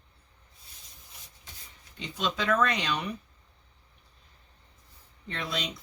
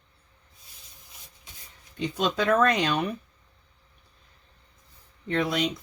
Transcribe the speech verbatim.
If you flip it around, your length